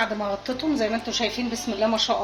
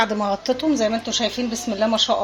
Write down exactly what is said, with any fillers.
بعد ما غطيتهم زي ما انتم شايفين بسم الله ما شاء الله